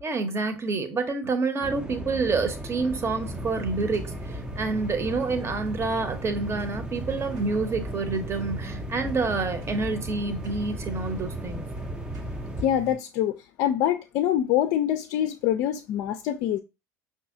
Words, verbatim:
Yeah, exactly. But in Tamil Nadu, people uh, stream songs for lyrics, and uh, you know, in Andhra, Telangana, people love music for rhythm and uh, energy, beats, and all those things. Yeah, that's true. And but you know, both industries produce masterpieces.